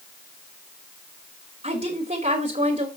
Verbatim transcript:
I didn't think I was going to